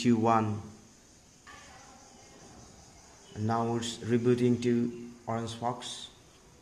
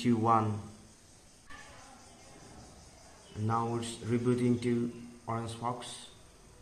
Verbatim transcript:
Q one, and now it's rebooting to OS Fox.